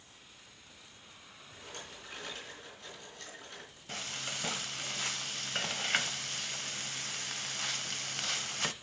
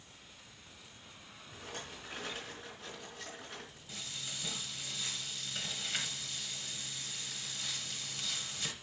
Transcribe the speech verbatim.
(no speech)